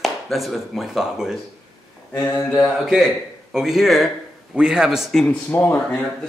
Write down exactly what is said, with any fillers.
That's what my thought was. And uh, okay, over here we have an even smaller amp. This